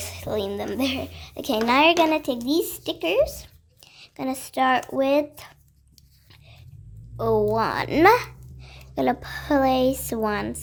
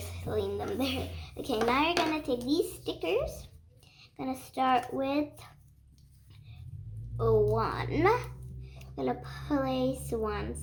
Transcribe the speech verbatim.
leave them there. Okay, now you're gonna take these stickers. Gonna start with one. Gonna place one